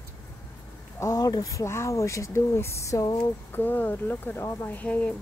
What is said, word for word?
All the flowers just doing so good. Look at all my hanging